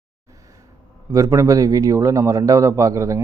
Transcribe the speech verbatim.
விற்பனை பதிவு வீடியோவில் நம்ம ரெண்டாவதாக பார்க்குறதுங்க